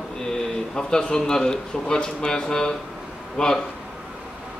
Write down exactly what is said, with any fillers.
E, hafta sonları sokağa çıkma yasağı var.